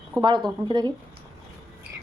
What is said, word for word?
খুব ভালো তো, আমি দেখি।